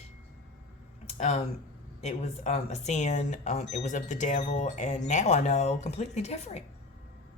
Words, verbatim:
Um, it was um, a sin. Um, it was of the devil. And now I know completely different.